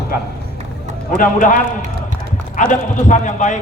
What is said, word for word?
Mudah-mudahan ada keputusan yang baik